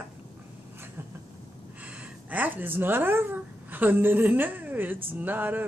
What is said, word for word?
After it's not over. No, no, no, it's not over.